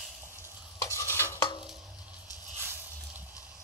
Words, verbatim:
(no speech)